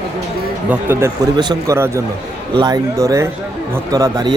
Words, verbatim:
ভক্তদের পরিবেশন করার জন্য লাইন ধরে ভক্তরা দাঁড়িয়ে